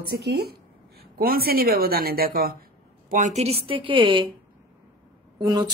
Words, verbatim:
হচ্ছে কি কোন শ্রেণী ব্যবধানে দেখো পঁয়ত্রিশ থেকে উনচল্লিশ